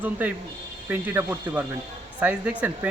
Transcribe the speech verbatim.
পর্যন্ত এই পেন্টিটা পরতে পারবেন। সাইজ দেখছেন?